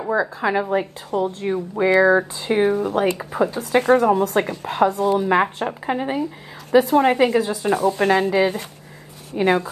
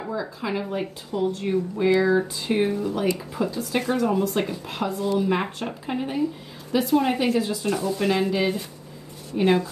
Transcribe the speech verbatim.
where it kind of like told you where to like put the stickers, almost like a puzzle matchup kind of thing. This one I think is just an open-ended, you know,